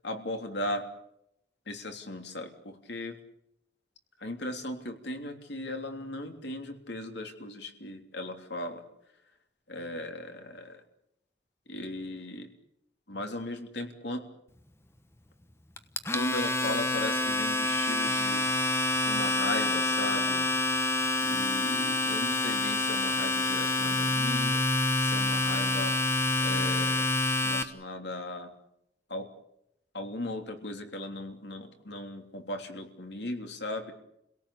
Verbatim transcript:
abordar esse assunto, sabe? Porque a impressão que eu tenho é que ela não entende o peso das coisas que ela fala. É, e, mas ao mesmo tempo, quando, quando ela fala, parece que vem vestida de uma raiva, sabe? E eu não sei bem se é uma raiva direcionada a mim, se é uma raiva é, relacionada a, a alguma outra coisa que ela não, não, não compartilhou comigo, sabe?